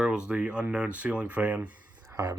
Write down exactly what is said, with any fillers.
There was the unknown ceiling fan. I have